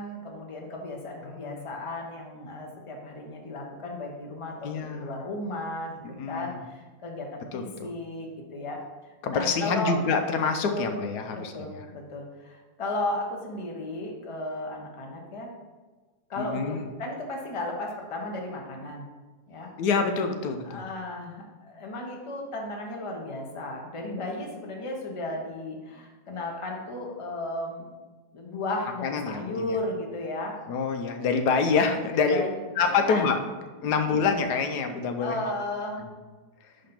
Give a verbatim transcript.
kemudian kebiasaan-kebiasaan yang, eee, setiap harinya dilakukan baik di rumah ataupun di Iya. luar rumah gitu kan, Mhm. kegiatan Betul betul. fisik gitu ya. Nah Kebersihan kalau juga termasuk betul ya, Mbak, ya, harusnya betul ya? betul. Kalau aku sendiri ke anak-anak ya, kalau untuk Mhm. kan itu pasti nggak lepas pertama dari makanan ya. Iya, betul betul betul. Eee, emang itu tantangannya luar biasa. Dari bayi sebenarnya sudah dikenalkan tuh, mmm, buah dan Makanan ya mungkin ya? sayur gitu ya. Oh iya, dari bayi ya? Dari Dari berapa tuh, Mbak? enam bulan ya kayaknya ya udah boleh makan? Eee